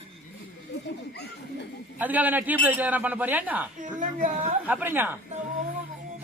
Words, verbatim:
அதுக்காக நான் tube light எதனா பண்ண போறியா? இல்லங்க. அப்புறம்